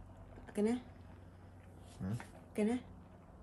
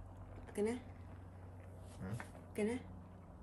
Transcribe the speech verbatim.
Cái này. Ừ. Cái này.